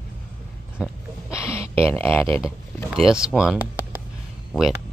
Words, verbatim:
and added this one with